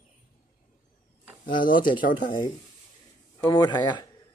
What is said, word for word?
啊，多謝收睇，好唔好睇啊？